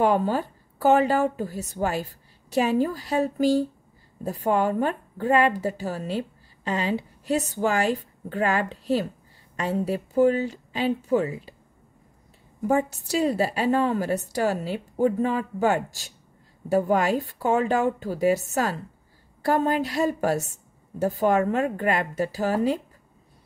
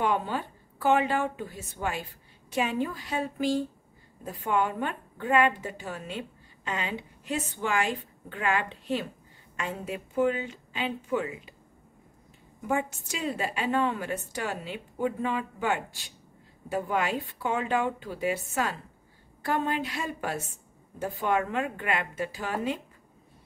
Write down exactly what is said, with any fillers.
farmer called out to his wife, "Can you help me?" The farmer grabbed the turnip and his wife grabbed him, and they pulled and pulled. But still the enormous turnip would not budge. The wife called out to their son, "Come and help us." The farmer grabbed the turnip